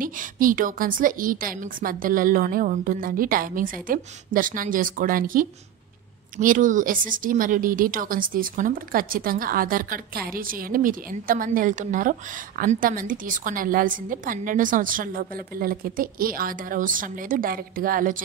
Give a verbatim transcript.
మీ టోకన్స్లో ఈ టైమింగ్స్ మధ్యలోనే ఉంటుందండి. టైమింగ్స్ అయితే దర్శనం చేసుకోవడానికి మీరు ఎస్ఎస్డి మరియు డీడీ టోకన్స్ తీసుకున్నప్పుడు ఖచ్చితంగా ఆధార్ కార్డ్ క్యారీ చేయండి. మీరు ఎంతమంది వెళ్తున్నారో అంతమంది తీసుకొని వెళ్ళాల్సిందే. పన్నెండు సంవత్సరాల లోపల పిల్లలకైతే ఏ ఆధార్ అవసరం లేదు, డైరెక్ట్గా అలో